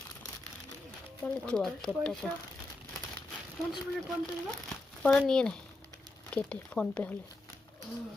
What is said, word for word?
তাহলে চুয়াত্তর টাকা। পরে নিয়ে নেয় কেটে ফোন পে হলে।